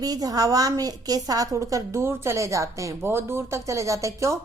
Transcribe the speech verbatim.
बीज हवा में के साथ उड़कर दूर चले जाते हैं, बहुत दूर तक चले जाते हैं। क्यों?